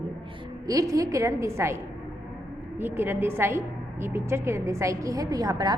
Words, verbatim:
eighth है किरण देसाई, ये किरण देसाई, ये पिक्चर किरण देसाई की है, तो यहाँ पर आप